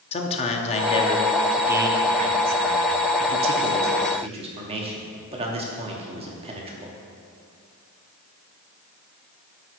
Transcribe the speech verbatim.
Sometimes I endeavored to gain an insight into the particulars of this creature's formation, but on this point he was impenetrable.